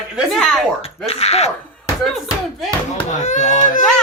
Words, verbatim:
This Matt. is four. This is four. So it's the same thing. Oh my gosh.